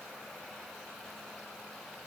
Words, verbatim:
(no speech)